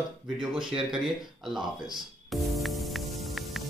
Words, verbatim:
Video को share करिए। अल्लाह हाफिज।